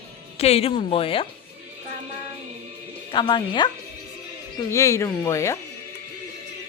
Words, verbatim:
걔 이름은 뭐예요? 까망이. 까망이요? 그럼 얘 이름은 뭐예요?